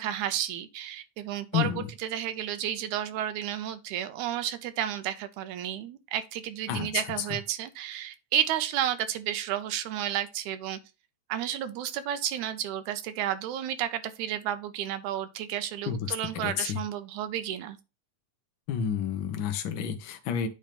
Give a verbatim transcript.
কথা হাসি এবং হুম, পরবর্তীতে দেখা গেল যে এই যে দশ বারো দিনের মধ্যে ও আমার সাথে তেমন দেখা করেনি। এক থেকে দুই দিনই আচ্ছা, দেখা আচ্ছা। হয়েছে। এটা আসলে আমার কাছে বেশ রহস্যময় লাগছে এবং আমি আসলে বুঝতে পারছি না যে ওর কাছ থেকে আদৌ আমি টাকাটা ফিরে পাবো কিনা বা ওর থেকে আসলে বুঝতে উত্তোলন করাটা পেরেছি। সম্ভব হবে কিনা। হুম, আসলেই। আমি